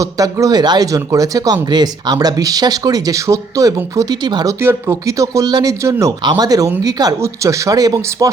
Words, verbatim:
সত্যাগ্রহের আয়োজন করেছে কংগ্রেস। আমরা বিশ্বাস করি যে সত্য এবং প্রতিটি ভারতীয়র প্রকৃত কল্যাণের জন্য আমাদের অঙ্গীকার উচ্চস্বরে এবং স্পষ্ট